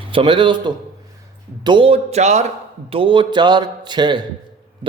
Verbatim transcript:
समझ रहे दोस्तों, दो चार दो चार छः